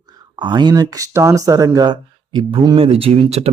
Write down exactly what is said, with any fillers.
ఆయనకి ఇష్టానుసారంగా ఈ భూమి మీద జీవించటం